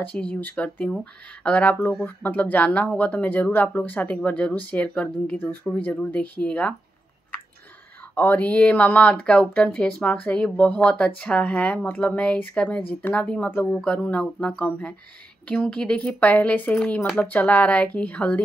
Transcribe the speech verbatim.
चीज़ use करती हूँ। अगर आप लोगों को मतलब जानना होगा तो मैं ज़रूर आप लोगों के साथ एक बार ज़रूर शेयर कर दूँगी, तो उसको भी ज़रूर देखिएगा। और ये मामा अर्थ का उपटन फेस मास्क है, ये बहुत अच्छा है। मतलब मैं इसका मैं जितना भी मतलब वो करूँ ना उतना कम है, क्योंकि देखिए पहले से ही मतलब चला आ रहा है कि हल्दी